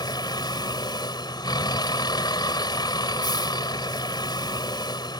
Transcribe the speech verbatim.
(no speech)